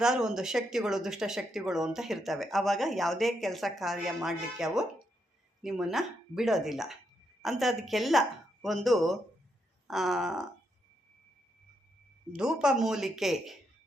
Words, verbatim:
ಯಾವ್ದಾದ್ರು ಒಂದು ಶಕ್ತಿಗಳು, ದುಷ್ಟಶಕ್ತಿಗಳು ಅಂತ ಇರ್ತವೆ. ಆವಾಗ ಯಾವುದೇ ಕೆಲಸ ಕಾರ್ಯ ಮಾಡಲಿಕ್ಕೆ ಅವು ನಿಮ್ಮನ್ನು ಬಿಡೋದಿಲ್ಲ. ಅಂಥದಕ್ಕೆಲ್ಲ ಒಂದು ಧೂಪ ಮೂಲಿಕೆ